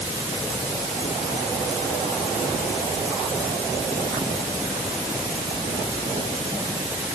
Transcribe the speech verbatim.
(no speech)